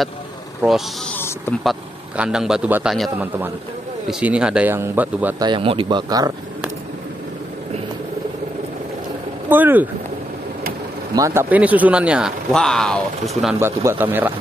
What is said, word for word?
pros tempat kandang batu batanya teman-teman. Di sini ada yang batu bata yang mau dibakar. Waduh, mantap ini susunannya. Wow, susunan batu bata merah.